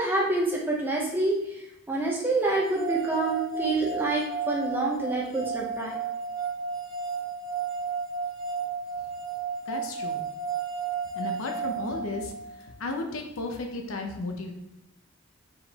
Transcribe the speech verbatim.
happens effortlessly, honestly, life would become feel like one long delightful surprise. That's true. And apart from all this, I would take perfectly timed motiv-